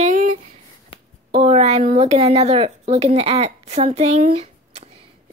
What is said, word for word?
or I'm looking another looking at something,